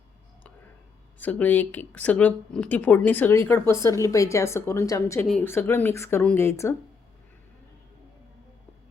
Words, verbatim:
सगळे एक एक सगळं ती फोडणी सगळीकडे पसरली पाहिजे. असं करून चमच्याने सगळं मिक्स करून घ्यायचं.